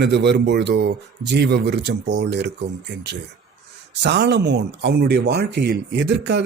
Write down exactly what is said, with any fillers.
இது வரும்பொழுதோ ஜீவ விருட்சம் போல் இருக்கும் என்று. சாலமோன் அவனுடைய வாழ்க்கையில் எதற்காக